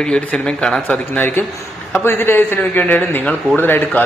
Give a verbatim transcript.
ഈ ഒരു സിനിമയും കാണാൻ സാധിക്കുന്നതായിരിക്കും. അപ്പോൾ ഇതിലെ സിനിമയ്ക്ക് വേണ്ടിയാണ് നിങ്ങൾ കൂടുതലായിട്ട്